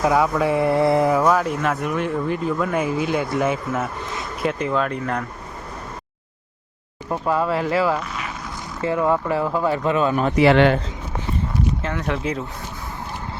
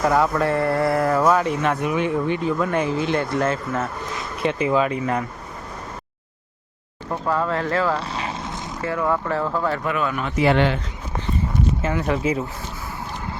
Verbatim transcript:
આપણે વાડીના જ વિડીયો બનાવી, વિલેજ લાઈફના, ખેતીવાડીના. પપ્પા આવે લેવા, ફેરો આપણે સવારે ભરવાનો, અત્યારે કેન્સલ કર્યું.